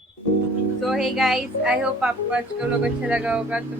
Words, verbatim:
So hey guys, I hope आपको आज का व्लॉग अच्छा लगा होगा। तो